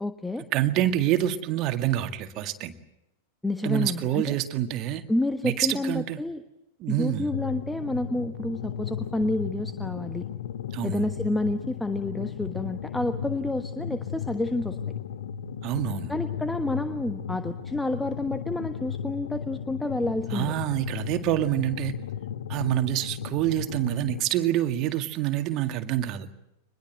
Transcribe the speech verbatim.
Okay. Content ఏదొస్తుందో అర్థం గావట్లేదు first thing. అంటే మనం నిజమేనండి. స్క్రోల్ అంటే జేస్తుంటే మీరు చెప్పిన నెక్స్ట్ దాన్ని బట్టి కంటెంట్ హ్మ్. యూట్యూబ్‌లో అంటే మనము ఇప్పుడు సపోజ్ ఒక ఫన్నీ వీడియోస్ కావాలి. అవును. ఏదైనా సినిమా నుంచి ఫన్నీ వీడియోస్ చూద్దామంటే అదొక్క వీడియో వస్తుంది. నెక్స్ట్ సజెషన్స్ ఒస్తాయి. అవునవును. కానీ ఇక్కడ మనం అదొచ్చిన అల్గోరిథం బట్టి మనం చూసుకుంటా, చూసుకుంటా ఆ! వెళ్ళాల్సిందే. ఇక్కడ అదే ప్రాబ్లమ్ ఏంటంటే ఆహ్, మనం జస్ట్ స్క్రోల్ జేస్తాం గదా! నెక్స్ట్ వీడియో ఏదొస్తుందనేది మనకర్థం కాదు.